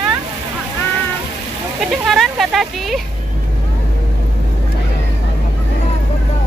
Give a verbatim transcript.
Kedengaran nggak tadi?